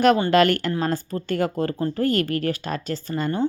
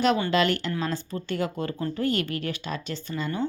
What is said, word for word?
ఉండాలి అని మనస్ఫూర్తిగా కోరుకుంటూ ఈ వీడియో స్టార్ట్ చేస్తున్నాను.